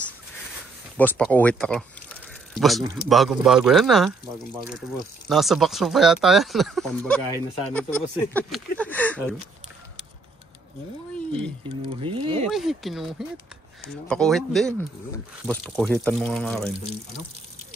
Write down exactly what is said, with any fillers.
Boss, pakuhit ako. Boss, bagong bago yan ha. Bagong bago to boss. Nasa box mo pa yata yan. Pambagahin na sana to boss eh. Uy, kinuhit. Uy, kinuhit. Pakuhit din. Boss, pakuhitan mo nga nga rin. Ano?